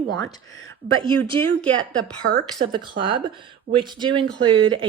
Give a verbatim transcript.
want, but you do get the perks of the club, which do include a